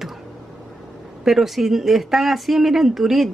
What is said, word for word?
Pero si están así, miren, duritos.